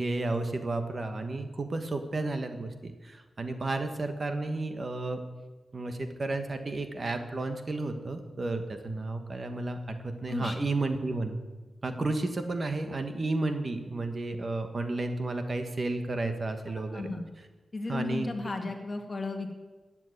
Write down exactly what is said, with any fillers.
हे औषध वापरा आणि खूपच सोप्या झाल्यात गोष्टी आणि भारत सरकारनेही अ, अ, शेतकऱ्यांसाठी एक ॲप लॉन्च केलं होतं. तर त्याचं नाव काय मला आठवत नाही. हां, कृषी. ई-मंडी म्हणून. हां, कृषीचं पण आहे आणि ई-मंडी म्हणजे अ, ऑनलाईन तुम्हाला काही सेल करायचं असेल हां, हां, वगैरे हां. तिथे तुम्ही आणि तुमच्या भाज्या किंवा फळं विक